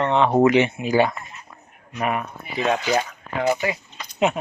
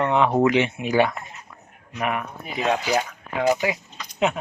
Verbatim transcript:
mga huli nila na tilapia. Okay.